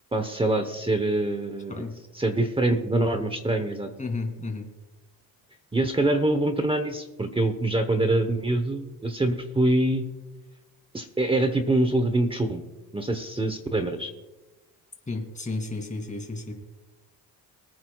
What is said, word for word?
pá, sei lá, ser, eh, Estranho. ser diferente da norma, estranho, exato. Uhum, uhum. E eu se calhar vou, vou-me tornar nisso, porque eu já quando era miúdo, eu sempre fui. Era tipo um soldadinho de chumbo. Não sei se, se te lembras. Sim, sim, sim, sim, sim, sim, sim.